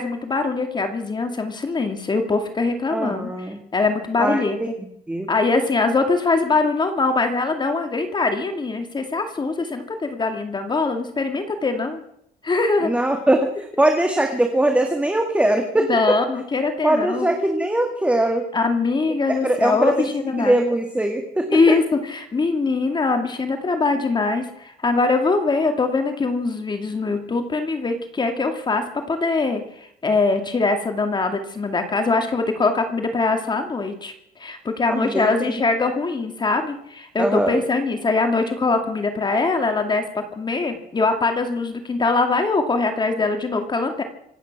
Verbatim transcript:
muito barulho aqui, a vizinhança é um silêncio, aí o povo fica reclamando. Ah, Ela é muito ah, barulhenta. entendi. Aí, assim, as outras fazem barulho normal, mas ela dá uma gritaria, menina. Você se assusta, você nunca teve galinha de Angola? Não experimenta ter, não. Não, pode deixar que depois dessa nem eu quero. Não, não queira ter, Pode deixar não. que nem eu quero. Amiga É, do pre- é um céu, ô presente bichinha danada. grego isso aí. Isso, menina, a bichinha dá trabalho demais. Agora eu vou ver, eu tô vendo aqui uns vídeos no YouTube pra me ver o que que é que eu faço pra poder é, tirar essa danada de cima da casa. Eu acho que eu vou ter que colocar comida pra ela só à noite. Porque à noite elas Amiga. enxergam ruim, sabe? Eu tô Aham. pensando nisso. Aí à noite eu coloco comida pra ela, ela desce pra comer, e eu apago as luzes do quintal, lá vai eu correr atrás dela de novo com a lanterna.